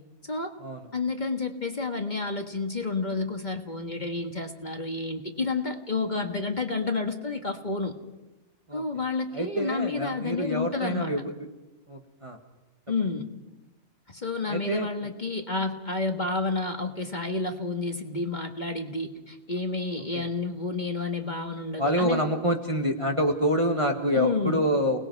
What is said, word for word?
So, అవును. అందుకని చెప్పేసి అవన్నీ ఆలోచించి రెండు రోజులకోసారి ఫోను జేయడం, ఏం చేస్తున్నారు? ఏంటి? ఇదంతా ఒక అర్ధగంట, గంట నడుస్తది ఇక ఫోను. So, okay. వాళ్ళకి అయితే నా మీద ఆహ్, మీరు అదనేది ఎవరితోనైనా ఉంటదనమాట. విభ వి ఓకే. ఆ! చెప్పండి. హ్మ్. సో, నా అయితే మీద వాళ్ళకి ఆహ్, ఆ భావన ఓకే. సాయి ఇలా ఫోను చేసిద్ది, మాట్లాడిద్ది. ఏమి ఓకే. ఆహ్, నువ్వు, నేను అనే భావన ఉండదు. వాళ్ళకి ఒక అనే నమ్మకం వచ్చింది. అంటే ఒక తోడు నాకు హ్మ్. ఎప్పుడు